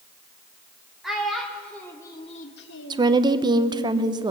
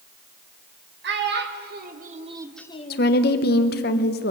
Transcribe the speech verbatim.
I actually need to. Serenity beamed from his look.